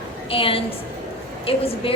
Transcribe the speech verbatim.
And it was very